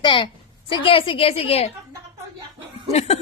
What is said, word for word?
Sige, sige, sige.